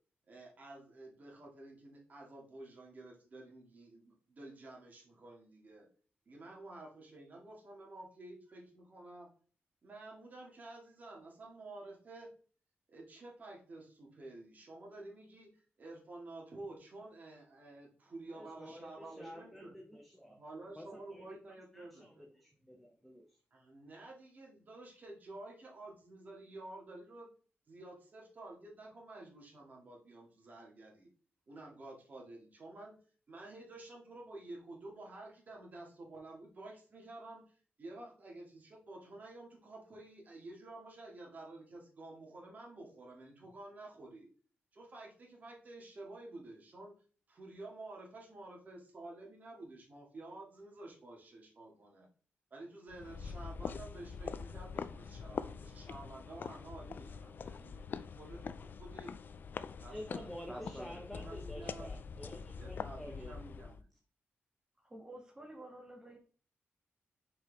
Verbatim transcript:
از به خاطر اینکه عذاب وجدان گرفتی داری میگی داری جمعش میکنی دیگه دیگه من اون حرفو شنیدم گفتم به مافیایی فکر میکنم محمودم که عزیزم اصلا معارفه چه فکت سوپری شما داری میگی عرفان ناتو چون پوریا و شهروند حالا شما رو باید نه دیگه داداش که جایی که آدز میذاری یار داری رو زیاد صفر تارگت نکن مجبور شم من باید بیام تو زرگری اونم گادفادری چون من من هی داشتم تو رو با یک و دو با هر کی دم دست و بالم بود باکس میکردم یه وقت اگه چیز شد با تو نیام تو کاپویی یه جور هم باشه اگر قراره کسی گام بخوره من بخورم یعنی تو گام نخوری چون فکته که فکت اشتباهی بوده چون پوریا معارفش معارفه سالمی نبودش مافیا آدز میذاش باش اشغال کنه ولی تو ذهن شهروند هم بهش فکر میکرد بود شهروند ها همه عالی بودن خودت خودی این معارفه شهروند داشتن خب اسکولی با رول